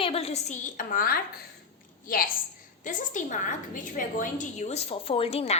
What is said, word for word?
Able to see a mark? Yes, this is the mark which we are going to use for folding napkins.